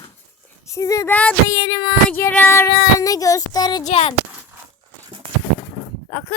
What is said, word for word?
Size daha da yeni maceralarını göstereceğim. Bakın.